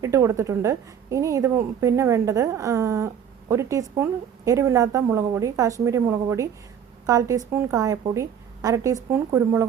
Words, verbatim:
ഇട്ട് കൊടുത്തിട്ടുണ്ട്. ഇനി ഇത് പിന്നെ വേണ്ടത് ഒരു ടീസ്പൂൺ എരിവില്ലാത്ത മുളക് പൊടി, കാശ്മീരി മുളക് പൊടി, കാൽ ടീസ്പൂൺ കായപ്പൊടി, അര ടീസ്പൂൺ കുരുമുളക്